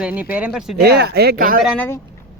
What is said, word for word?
నీ పేరేం పేరు? సిద్ధు. ఏ పేరు అనేది